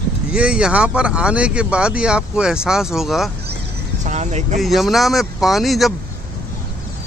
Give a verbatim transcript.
ये यहाँ पर आने के बाद ही आपको एहसास होगा कि यमुना में पानी जब